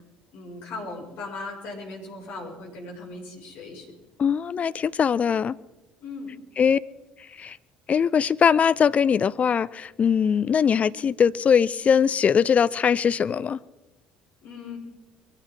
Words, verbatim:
嗯，看我爸妈在那边做饭，我会跟着他们一起学一学。哦，那还挺早的。嗯。诶诶，如果是爸妈教给你的话，嗯，那你还记得最先学的这道菜是什么吗？嗯。